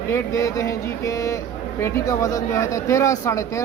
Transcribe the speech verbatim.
rate देते हैं जी के पेटी का वजन जो है तेरह साढ़े तेरह